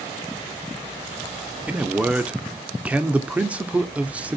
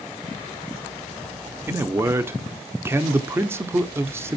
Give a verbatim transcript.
In a word, can the principle of